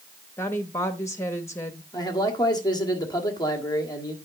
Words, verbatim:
Donnie bobbed his head and said, I have likewise visited the public library and